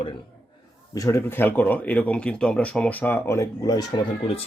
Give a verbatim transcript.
করেন। বিষয়টা একটু খেয়াল করো। এরকম কিন্তু আমরা সমস্যা অনেকগুলাই সমাধান করেছি।